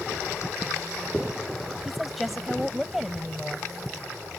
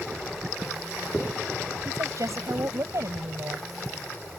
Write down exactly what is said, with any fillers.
He says Jessica won't look at him anymore.